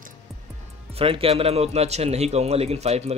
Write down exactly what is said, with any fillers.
front camera में उतना अच्छा नहीं कहूँगा, लेकिन फाइव